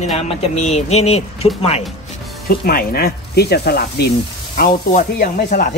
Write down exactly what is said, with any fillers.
นี่นะมันจะมีนี่นี่ชุดใหม่ชุดใหม่นะที่จะสลับดินเอาตัวที่ยังไม่สลัด